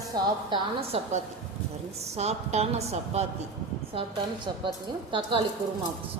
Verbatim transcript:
சாஃப்டான சப்பாத்தி, சாஃப்டான சப்பாத்தி சாஃப்டான சப்பாத்தியும் தக்காளி குருமா.